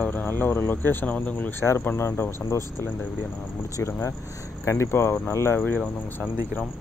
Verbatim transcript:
ஒரு நல்ல ஒரு லொக்கேஷனை வந்து உங்களுக்கு ஷேர் பண்ணுறன்ற ஒரு சந்தோஷத்தில் இந்த வீடியோ நான் முடிச்சுக்கிறேங்க. கண்டிப்பாக ஒரு நல்ல வீடியோவில் வந்து உங்களுக்கு சந்திக்கிறோம்.